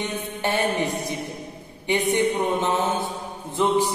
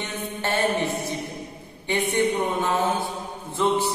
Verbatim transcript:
अनिश्चित है। ऐसे प्रोनाउंस जो